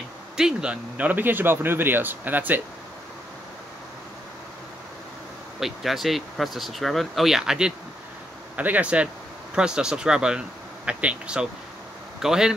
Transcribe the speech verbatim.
Ding the notification bell for new videos, and that's it. Wait, did I say press the subscribe button? Oh yeah, I did. I think I said press the subscribe button, I think. So, go ahead and